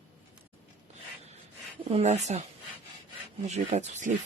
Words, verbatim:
On a ça. Je vais pas tous les